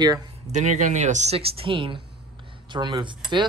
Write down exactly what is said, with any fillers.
here. Then you're going to need a sixteen to remove this.